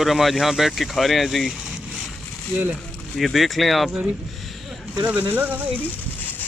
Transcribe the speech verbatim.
और हम आज यहाँ बैठ के खा रहे हैं जी। ये ले, ये देख लें आप। तेरा वेनिला था ना एडी?